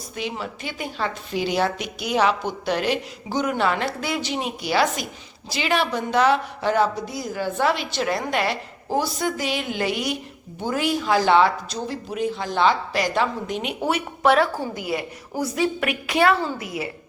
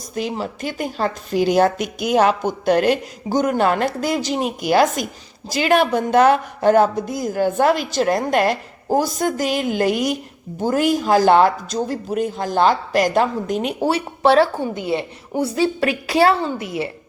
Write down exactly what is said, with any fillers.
ਉਸਦੇ ਮੱਥੇ ਤੇ ਹੱਥ ਫੇਰਿਆ ਤੇ ਕਿਹਾ, ਪੁੱਤਰ, ਗੁਰੂ ਨਾਨਕ ਦੇਵ ਜੀ ਨੇ ਕਿਹਾ ਸੀ, ਜਿਹੜਾ ਬੰਦਾ ਰੱਬ ਦੀ ਰਜ਼ਾ ਵਿੱਚ ਰਹਿੰਦਾ ਹੈ ਉਸ ਦੇ ਲਈ ਬੁਰੇ ਹਾਲਾਤ, ਜੋ ਵੀ ਬੁਰੇ ਹਾਲਾਤ ਪੈਦਾ ਹੁੰਦੇ ਨੇ, ਉਹ ਇੱਕ ਪਰਖ ਹੁੰਦੀ ਹੈ, ਉਸਦੀ ਪ੍ਰੀਖਿਆ ਹੁੰਦੀ ਹੈ।